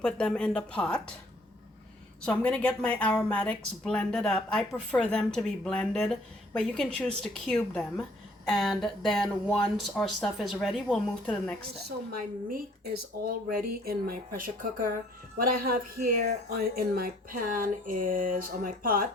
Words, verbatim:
put them in the pot. So I'm going to get my aromatics blended up. I prefer them to be blended, but you can choose to cube them. And then once our stuff is ready, we'll move to the next step. So my meat is all ready in my pressure cooker. What I have here in my pan is, or my pot,